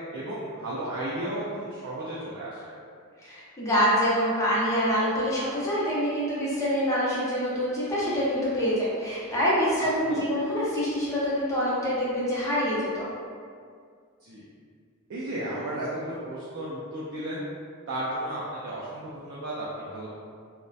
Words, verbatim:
এবং ভালো আইডিয়াও খুব সহজে চলে আসে। গাছ যেমন পানি আর আলো তুলে সাথে যায়, তেমনি কিন্তু বিশ্রামী মানুষের যে নতুন চিন্তা সেটা কিন্তু পেয়ে যায়। তাই বিশ্রামহীন হুম। জীবন হলে সৃষ্টিশীলতা কিন্তু অনেকটাই দেখবেন যে হারিয়ে যেত। জি। এই যে আমার এতগুলো প্রশ্নের উত্তর দিলেন, তার জন্য আপনাকে অসংখ্য ধন্যবাদ। আপনি ভালো থাকবেন।